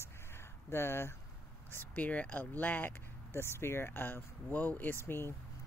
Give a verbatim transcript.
the spirit of lack, the spirit of woe is me,